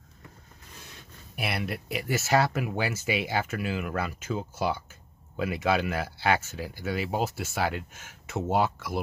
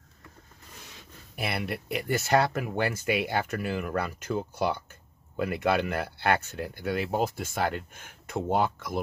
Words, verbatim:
And it, this happened Wednesday afternoon around two o'clock when they got in the accident. And then they both decided to walk a little